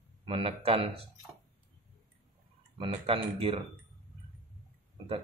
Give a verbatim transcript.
menekan menekan gear untuk